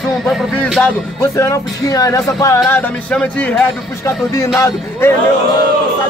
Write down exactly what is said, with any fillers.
Um papo improvisado, você não fusquinha nessa parada, me chama de rap, fusca turbinado. Ei, meu,